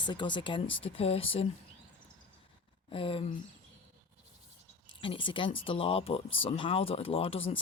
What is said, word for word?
It goes against the person, um, and it's against the law, but somehow the law doesn't